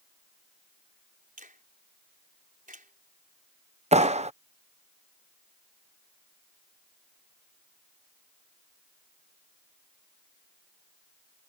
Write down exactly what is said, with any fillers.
(no speech)